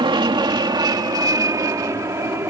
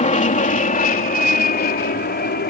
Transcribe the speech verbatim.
(no speech)